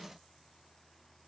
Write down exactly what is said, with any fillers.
(no speech)